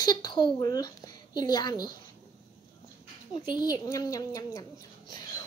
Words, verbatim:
shithole il yummy. Okay, yum yum yum yum.